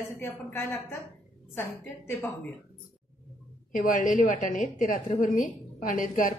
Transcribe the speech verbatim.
त्यासाठी आपण काय लागतं साहित्य ते पाहूया। हे वाळलेले वाटाणे ते रात्रभर मी पाण्यात गार